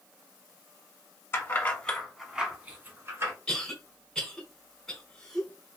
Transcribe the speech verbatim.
(no speech)